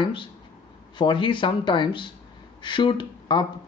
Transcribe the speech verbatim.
For he sometimes shoot up